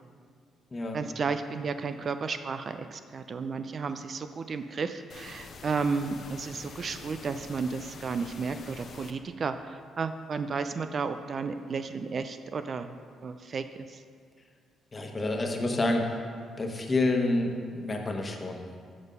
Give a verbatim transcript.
Ja. Ganz klar, ich bin ja kein Körpersprache-Experte und manche haben sich so gut im Griff, ähm, und sind so geschult, dass man das gar nicht merkt oder Politiker, ah, wann weiß man da, ob da 'n Lächeln echt oder, äh, Fake ist? Ja, ich würde also, ich muss sagen, bei vielen merkt man das schon.